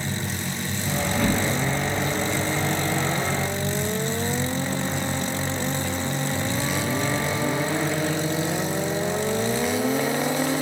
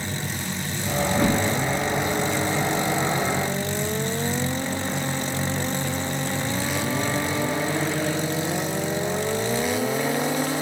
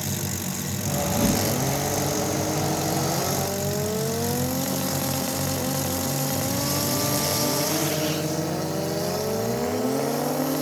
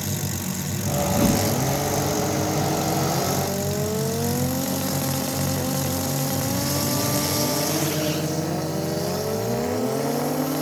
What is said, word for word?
(no speech)